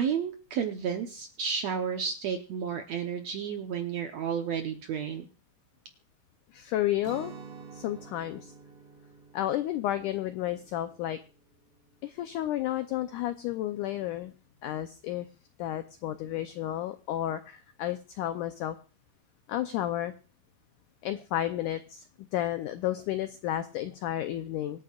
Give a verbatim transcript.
I'm convinced showers take more energy when you're already drained. For real? Sometimes. I'll even bargain with myself like, if I shower now, I don't have to move later. As if that's motivational. Or I tell myself, I'll shower in five minutes. Then those minutes last the entire evening.